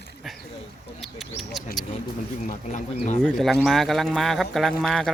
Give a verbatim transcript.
ดูมันวิ่งมากำลังวิ่งมากำลังมากำลังมาครับกำลังมาก